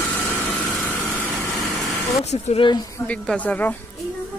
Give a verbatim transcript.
Olo suturu big bazar ro.